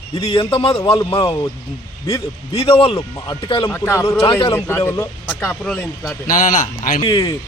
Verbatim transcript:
ఇది ఎంత వాళ్ళు బీద వాళ్ళు అట్టికాయలు అమ్ముకునే వాళ్ళు, చాకాయలు అమ్ముకునే వాళ్ళు